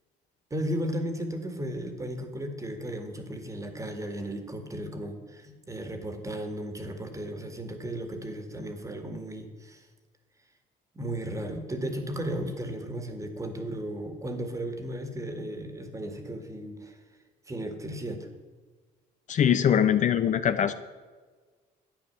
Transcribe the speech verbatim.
Pero es que igual también siento que fue el pánico colectivo y que había mucha policía en la calle, habían helicópteros como eh, reportando, muchos reporteros. O sea, siento que lo que tú dices también fue algo muy, muy raro. De, de hecho, tocaría buscar la información de cuánto duró, cuándo fue la última vez que eh, España se quedó sin, sin electricidad. Sí, seguramente en alguna catástrofe.